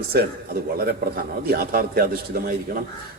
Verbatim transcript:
Concern അത് വളരെ പ്രധാനമാണ്. അത് യാഥാർത്ഥ്യാധിഷ്ഠിതമായിരിക്കണം.